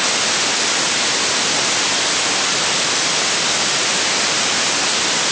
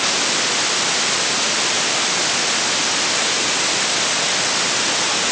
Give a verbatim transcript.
(no speech)